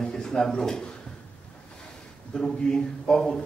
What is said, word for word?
jest na bruk. Drugi powód